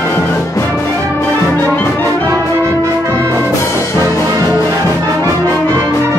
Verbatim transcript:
(no speech)